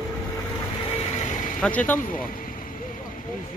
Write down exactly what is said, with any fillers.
Kaç etamız var?